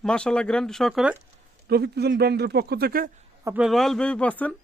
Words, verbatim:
মাশাআল্লাহ গ্যারান্টি সহকারে রফিক পিজন ব্র্যান্ডের পক্ষ থেকে আপনার রয়্যাল বেবি পাচ্ছেন।